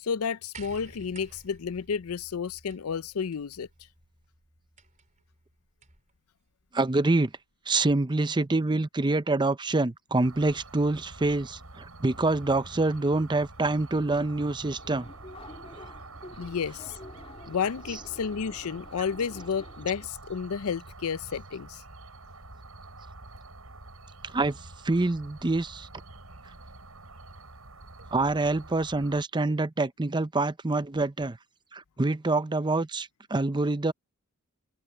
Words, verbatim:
so that small clinics with limited resource can also use it. Agreed. Simplicity will create adoption. Complex tools fails because doctors don't have time to learn new system. Yes, one click solution always work best in the healthcare settings. I feel this are help us understand the technical part much better. We talked about s- algorithm